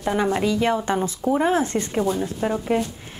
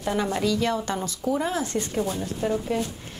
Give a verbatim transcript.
tan amarilla o tan oscura, así es que bueno, espero que